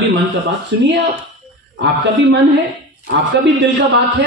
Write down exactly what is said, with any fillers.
मन का बात सुनिए। आप आपका भी मन है, आपका भी दिल का बात है।